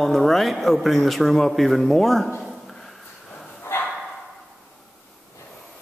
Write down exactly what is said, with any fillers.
On the right, opening this room up even more.